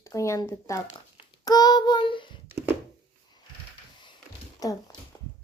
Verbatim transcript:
Троянди так. Кава. Так.